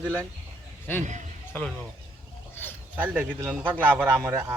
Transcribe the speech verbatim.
দিলেন চালটা কি দিলেন পাগলা আবার আমার